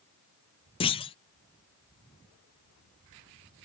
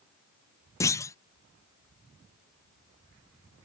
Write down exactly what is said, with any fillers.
(no speech)